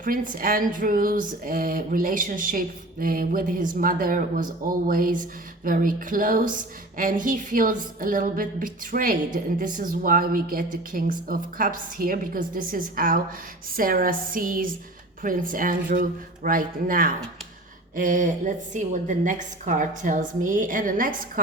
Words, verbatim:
Prince Andrew's uh, relationship uh, with his mother was always very close, and he feels a little bit betrayed, and this is why we get the King of Cups here, because this is how Sarah sees Prince Andrew right now. Uh, let's see what the next card tells me, and the next card